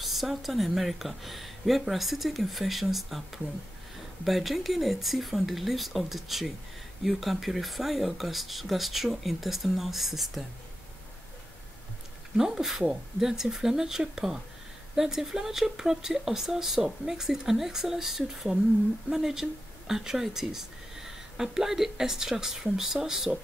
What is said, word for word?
Southern America, where parasitic infections are prone. By drinking a tea from the leaves of the tree, you can purify your gast gastrointestinal system. Number four, the anti-inflammatory power. The anti-inflammatory property of soursop makes it an excellent suit for managing arthritis. Apply the extracts from soursop